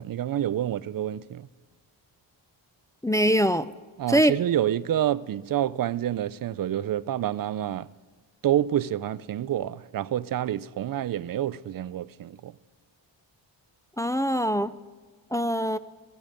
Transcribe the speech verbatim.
你刚刚有问我这个问题吗？没有，啊，所以其实有一个比较关键的线索，就是爸爸妈妈都不喜欢苹果，然后家里从来也没有出现过苹果。哦，呃。